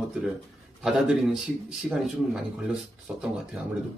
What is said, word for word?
것들을 받아들이는 시, 시간이 좀 많이 걸렸었던 것 같아요. 아무래도